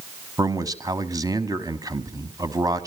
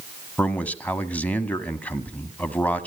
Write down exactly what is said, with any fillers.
from was Alexander and Company of Rochester.